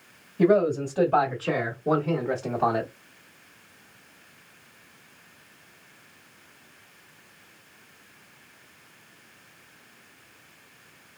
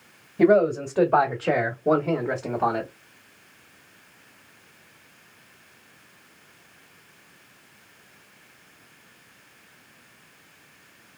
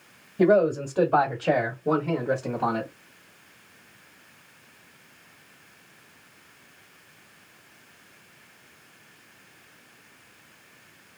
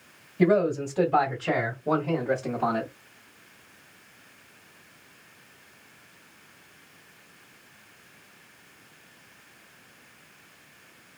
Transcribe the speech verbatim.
He rose and stood by her chair, one hand resting upon it.